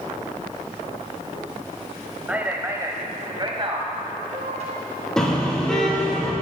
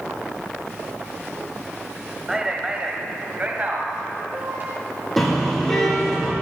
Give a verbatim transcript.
Mayday, mayday, going down.